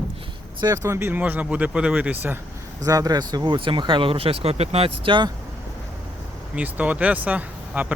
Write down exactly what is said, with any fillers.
Цей автомобіль можна буде подивитися за адресою вулиця Михайла Грушевського, п'ятнадцять А, місто Одеса.